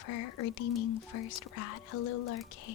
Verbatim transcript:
for redeeming first rat. Hello, Larkay.